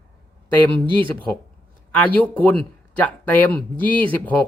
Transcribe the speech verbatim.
เต็มยี่สิบหกอายุคุณจะเต็มยี่สิบหก